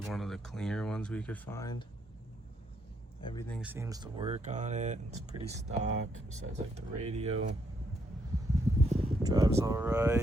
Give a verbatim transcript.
One of the cleaner ones we could find. Everything seems to work on it. It's pretty stock, besides like the radio. Drives all right.